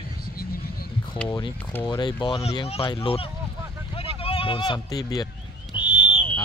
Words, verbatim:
นิโคนิโคได้บอลเลี้ยงไปหลุดโดนซันตี้เบียด